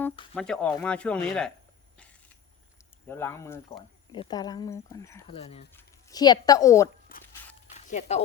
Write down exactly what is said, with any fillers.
มันจะออกมาช่วงนี้แหละเดี๋ยวล้างมือก่อนเดี๋ยวตาล้างมือก่อนค่ะเลยเนี่ยเขียดตะโอดเขียดตะ